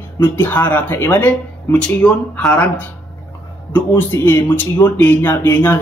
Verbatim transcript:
nuti harata emale muciyon haramti du'un si muciyon denya denya